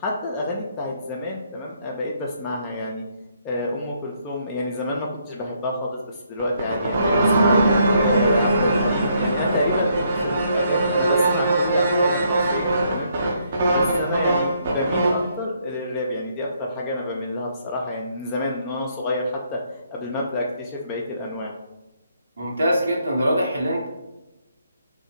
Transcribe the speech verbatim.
حتى الأغاني بتاعة زمان تمام، أنا بقيت باسمعها يعني آآ أم كلثوم يعني زمان ما كنتش باحبها خالص، بس دلوقتي عادي يعني بقيت باسمعها آآ عبد الحليم، يعني أنا تقريبًا في الأغاني أنا باسمع كل حاجة حرفيًا تمام، بس أنا يعني باميل أكتر للراب يعني دي أكتر حاجة أنا باميل لها بصراحة يعني من زمان من وأنا صغير حتى قبل ما أبدأ أكتشف بقية الأنواع. ممتاز جدًا، ده واضح إن أنت